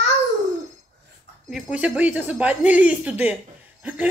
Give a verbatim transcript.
Вікуся боїться собаки. Не лізь туди.